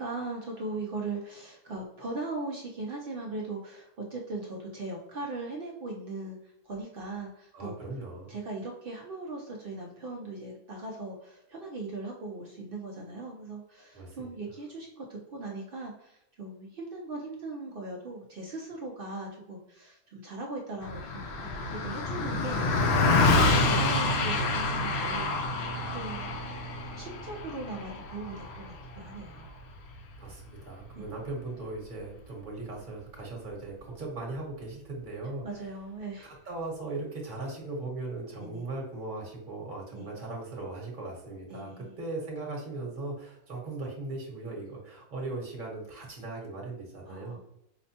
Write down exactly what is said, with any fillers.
아 저도 이거를 그러니까 번아웃이긴 하지만 그래도 어쨌든 저도 제 역할을 해내고 있는 거니까 아 또 그럼요. 제가 이렇게 함으로써 저희 남편도 이제 나가서 편하게 일을 하고 올 수 있는 거잖아요. 그래서 좀 얘기해 맞습니다. 주신 거 듣고 나니까 좀 힘든 건 힘든 거여도 제 스스로가 조금 좀 잘하고 있다.'라는 걸 좀 딱 얘기를 해 주는 게 좀 마음도 나아지면서 좀 심적으로나마 좀 도움이 될 것 같기도 하네요. 맞습니다. 그 네네. 남편분도 이제 좀 멀리 가서 가셔서 이제 걱정 많이 하고 계실 텐데요. 맞아요. 예. 갔다 와서 이렇게 잘하신 거 보면은 네네. 정말 고마워하시고 어 네. 정말 자랑스러워하실 것 같습니다. 네. 그때 생각하시면서 조금 더 힘내시고요. 이거 어려운 시간은 다 지나가기 마련이잖아요.